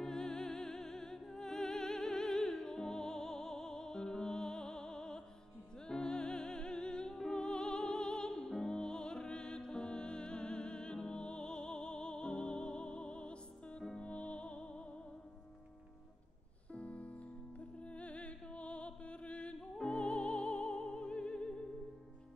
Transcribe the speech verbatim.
(no speech)